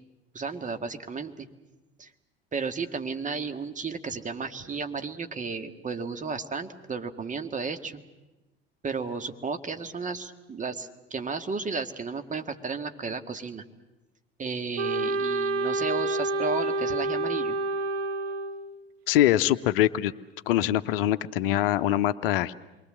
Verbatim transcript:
usando básicamente. Pero sí, también hay un chile que se llama ají amarillo que pues lo uso bastante, te lo recomiendo de hecho. Pero supongo que esas son las, las que más uso y las que no me pueden faltar en la que es la cocina. Eh, y no sé, vos has probado lo que es el ají amarillo. Sí, es súper rico. Yo conocí una persona que tenía una mata de ají